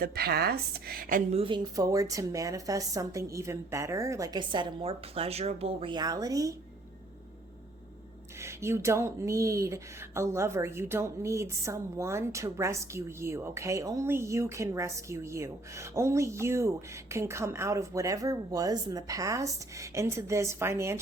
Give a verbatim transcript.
the past and moving forward to manifest something even better, like I said, a more pleasurable reality. You don't need a lover. You don't need someone to rescue you, okay? Only you can rescue you. Only you can come out of whatever was in the past into this financial